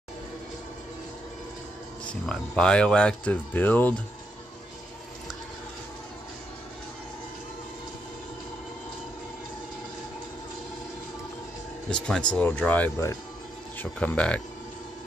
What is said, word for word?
See my bioactive build. This plant's a little dry, but she'll come back.